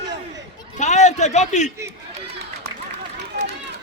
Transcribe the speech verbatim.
Caerte, Gopi!